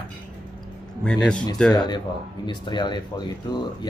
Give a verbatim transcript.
Minister. Ministerial level. Ministerial level itu